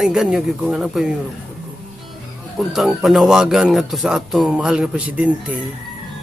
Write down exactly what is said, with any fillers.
Inggan nyo kung anong pamimulog ko. Kuntang panawagan nga to sa atong mahal nga presidente,